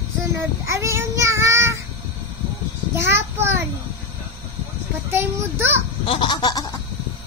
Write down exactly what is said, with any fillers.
Sunod, abi unya ha. Gihapon. Patay mo do.